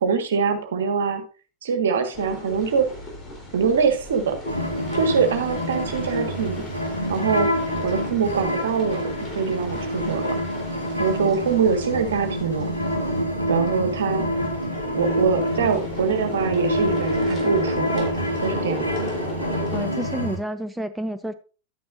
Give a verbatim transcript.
同学啊、朋友啊，其实聊起来可能就很多类似的，就是啊单亲家庭，然后我的父母搞不到我，所以就让我出国了。或者说我父母有新的家庭了，然后他我我在国内的话也是一个人，还不如出国，都是这样子。呃，其实你知道，就是给你做